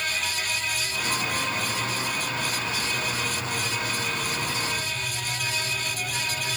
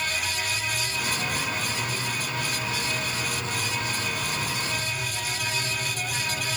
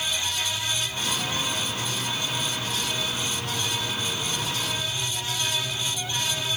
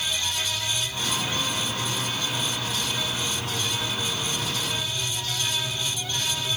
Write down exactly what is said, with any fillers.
(no speech)